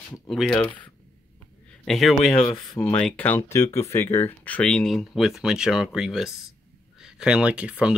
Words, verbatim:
we have, and here we have my Count Dooku figure training with my General Grievous, kind of like from the